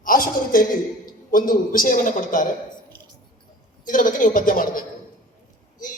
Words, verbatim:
ಆಶು ಕವಿತೆಯಲ್ಲಿ ಒಂದು ವಿಷಯವನ್ನು ಕೊಡ್ತಾರೆ, ಇದರ ಬಗ್ಗೆ ನೀವು ಪದ್ಯ ಮಾಡಬೇಕು. ಈ